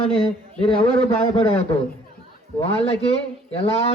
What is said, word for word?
మీరు ఎవరు భయపడవద్దు. వాళ్ళకి ఎలా